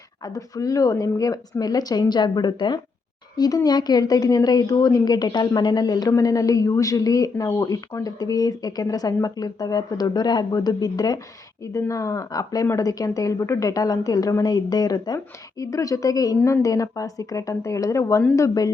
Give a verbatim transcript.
ಅದು ಫುಲ್ಲು ನಿಮಗೆ ಸ್ಮೆಲ್ಲೇ ಚೇಂಜ್ ಆಗಿಬಿಡುತ್ತೆ. ಇದನ್ನು ಯಾಕೆ ಹೇಳ್ತಾ ಇದ್ದೀನಿ ಅಂದರೆ, ಇದು ನಿಮಗೆ ಡೆಟಾಲ್ ಮನೆಯಲ್ಲಿ ಎಲ್ಲರ ಮನೆಯಲ್ಲಿ ಯೂಶ್ವಲಿ ನಾವು ಇಟ್ಕೊಂಡಿರ್ತೀವಿ. ಯಾಕೆಂದರೆ ಸಣ್ಣ ಮಕ್ಳು ಇರ್ತವೆ ಅಥವಾ ದೊಡ್ಡವರೇ ಆಗ್ಬೋದು, ಬಿದ್ದರೆ ಇದನ್ನು ಅಪ್ಲೈ ಮಾಡೋದಕ್ಕೆ ಅಂತ ಹೇಳ್ಬಿಟ್ಟು ಡೆಟಾಲ್ ಅಂತೂ ಎಲ್ಲರ ಮನೆ ಇದ್ದೇ ಇರುತ್ತೆ. ಇದ್ರ ಜೊತೆಗೆ ಇನ್ನೊಂದು ಏನಪ್ಪ ಸೀಕ್ರೆಟ್ ಅಂತ ಹೇಳಿದ್ರೆ, ಒಂದು ಬೆಳ್ಳಿ